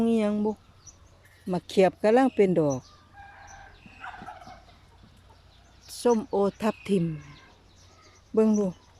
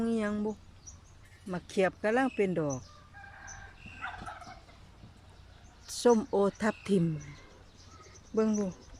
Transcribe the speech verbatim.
ยังบุมะเขียบกำลังเป็นดอกส้มโอทับทิมเบิ่งดู